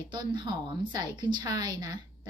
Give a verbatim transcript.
ต้นหอมใส่ขึ้นช่ายนะ